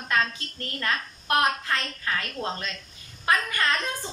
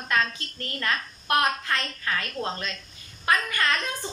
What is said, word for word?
ตามคลิปนี้นะปลอดภัยหายห่วงเลยปัญหาเรื่องสุข